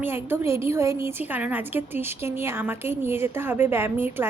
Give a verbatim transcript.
আমি একদম রেডি হয়ে নিয়েছি, কারণ আজকে ত্রিশকে নিয়ে আমাকেই নিয়ে যেতে হবে ব্যায়ামের ক্লাস।